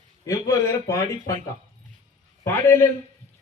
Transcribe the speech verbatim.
ఎవరి దగ్గర పాడి పంట పాడేలేదు.